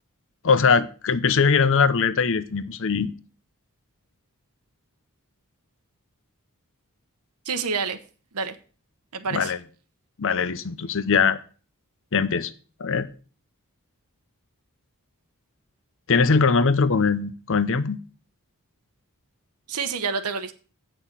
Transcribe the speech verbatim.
O sea, que empiezo yo girando la ruleta y definimos allí. Sí, sí, dale, dale, me parece. Vale, vale, listo. Entonces ya, ya empiezo. A ver. ¿Tienes el cronómetro con el, con el tiempo? Sí, sí, ya lo tengo listo.